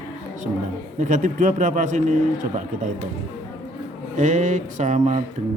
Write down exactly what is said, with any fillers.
sembilan. Negatif dua berapa sini? Coba kita hitung. X sama dengan